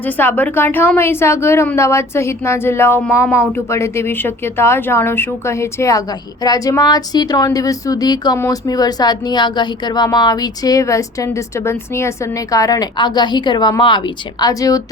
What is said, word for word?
આજે સાબરકાંઠા, મહીસાગર, અમદાવાદ સહિતના જિલ્લાઓમાં માવઠું પડે તેવી શક્યતા. જાણો શું કહે છે આગાહી. રાજ્યમાં આજથી ત્રણ દિવસ સુધી કમોસમી વરસાદની આગાહી કરવામાં આવી છે. વેસ્ટર્ન ડિસ્ટર્બન્સની અસરને કારણે આગાહી કરવામાં આવી છે. આજે ઉત્તર